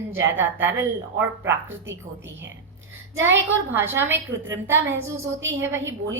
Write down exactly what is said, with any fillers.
ज़्यादा तरल और प्राकृतिक होती है। जहाँ एक और भाषा में कृत्रिमता महसूस होती है, वही बोली